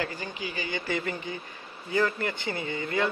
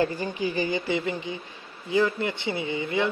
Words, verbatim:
Packaging की गई है टेपिंग की, ये उतनी अच्छी नहीं गई। रियल